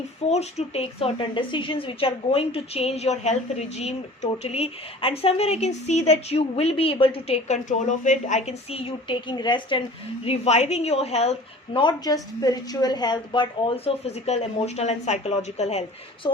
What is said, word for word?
forced to take certain decisions which are going to change your health regime totally, and somewhere I can see that you will be able to take control of it. I can see you taking rest and reviving your health, not just spiritual health but also physical, emotional and psychological health. So